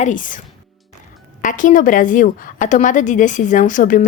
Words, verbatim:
isso. Aqui no Brasil, a tomada de decisão sobre o